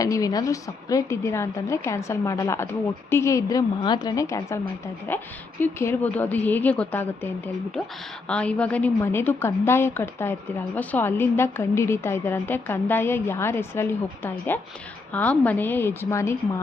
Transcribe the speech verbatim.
ನೀವೇನಾದರೂ ಸಪ್ರೇಟ್ ಇದ್ದೀರಾ ಅಂತಂದರೆ ಕ್ಯಾನ್ಸಲ್ ಮಾಡಲ್ಲ, ಅಥವಾ ಒಟ್ಟಿಗೆ ಇದ್ದರೆ ಮಾತ್ರ ಕ್ಯಾನ್ಸಲ್ ಮಾಡ್ತಾ ಇದ್ದಾರೆ. ನೀವು ಕೇಳ್ಬೋದು ಅದು ಹೇಗೆ ಗೊತ್ತಾಗುತ್ತೆ ಅಂತ ಹೇಳ್ಬಿಟ್ಟು. ಇವಾಗ ನೀವು ಮನೆದು ಕಂದಾಯ ಕಟ್ತಾ ಇರ್ತೀರಲ್ವ, ಸೊ ಅಲ್ಲಿಂದ ಕಂಡು ಹಿಡಿತಾ ಇದ್ದಾರಂತೆ ಕಂದಾಯ ಯಾರ ಹೆಸರಲ್ಲಿ ಹೋಗ್ತಾ ಇದೆ ಆ ಮನೆಯ ಯಜಮಾನಿಗೆ